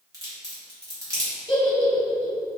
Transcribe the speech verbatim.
(no speech)